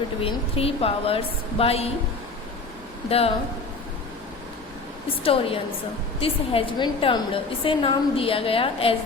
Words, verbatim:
between three powers by the historians. This has been termed, इसे नाम दिया गया as